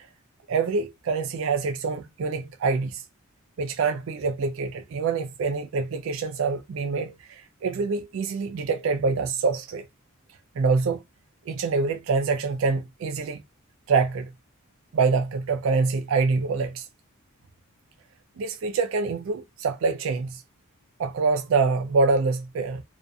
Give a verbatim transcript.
Every currency has its own unique I Ds, which can't be replicated. Even if any replications are be made, it will be easily detected by the software. And also, each and every transaction can easily tracked by the cryptocurrency I D wallets. This feature can improve supply chains across the borderless pair.